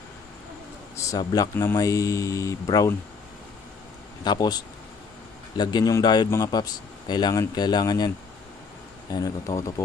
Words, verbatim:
sa black na may brown. Tapos lagyan yung diode mga paps. Kailangan kailangan yan. Ayan, ito, ito po.